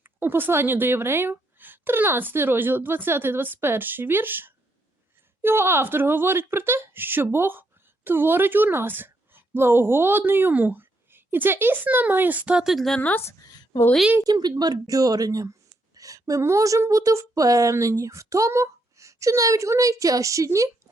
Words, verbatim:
У посланні до євреїв, тринадцятий розділ, двадцятий двадцять перший вірш, його автор говорить про те, що Бог творить у нас, благогодно йому. І ця істина має стати для нас великим підбадьоренням. Ми можемо бути впевнені в тому, що навіть у найтяжчі дні